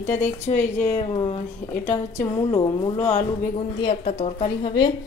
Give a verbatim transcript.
এটা দেখছো এই যে এটা হচ্ছে মূলো মূলো আলু বেগুন দিয়ে একটা তরকারি হবে।